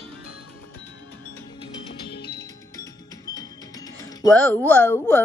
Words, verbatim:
Whoa, whoa, whoa.